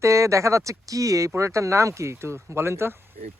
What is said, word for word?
হাতে দেখা যাচ্ছে কি, এই প্রোডাক্টটার নাম কি একটু বলেন তো?